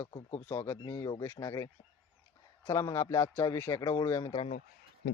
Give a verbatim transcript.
खूप खूप स्वागत. मी योगेश नागरे. चला मग आपल्या आजच्या विषयाकडे वळूया मित्रांनो.